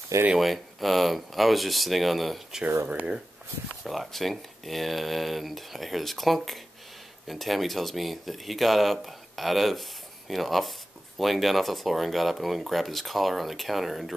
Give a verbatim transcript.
Anyway, um, I was just sitting on the chair over here, relaxing, and I hear this clunk, and Tammy tells me that he got up out of, you know, off, laying down off the floor and got up and went and grabbed his collar on the counter and